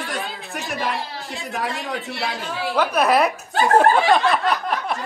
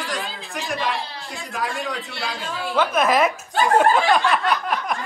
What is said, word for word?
Sit the diamond or two diamonds? What the heck?